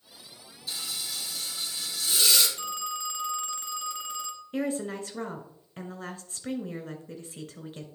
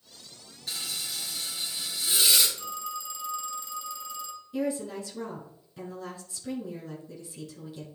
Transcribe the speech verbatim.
Here is a nice romp, and the last spring we are likely to see till we get